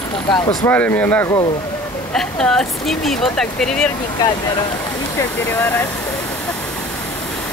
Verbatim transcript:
Посмотри мне на голову. Сними вот так, переверни камеру. Еще переворачивай.